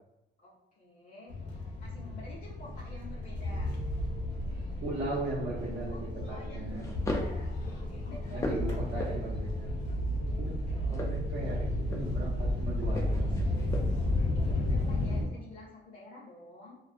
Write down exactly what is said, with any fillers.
Oke, asing. Berarti itu kota yang berbeda. Pulau yang berbeda lebih tepatnya. Dan ibu kota yang berbeda. Kalau P P R itu berapa? Cuma dua. Ya, bisa dibilang satu daerah dong.